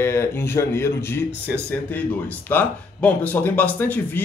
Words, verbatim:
é, em janeiro de sessenta e dois, tá? Bom, pessoal, tem bastante vídeo.